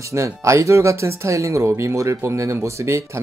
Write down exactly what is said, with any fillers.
씨는 아이돌 같은 스타일링으로 미모를 뽐내는 모습이